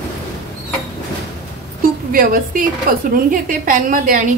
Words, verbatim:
तूप व्यवस्थित पसरून घेते पॅन मध्ये आणि